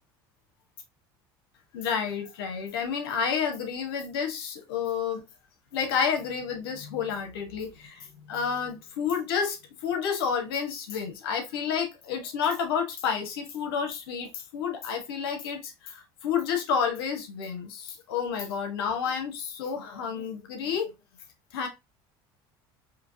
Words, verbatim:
Right, right. I mean, I agree with this. Uh, like, I agree with this wholeheartedly. Uh, food just food just always wins. I feel like it's not about spicy food or sweet food. I feel like it's food just always wins. Oh my god! Now I'm so hungry. Thank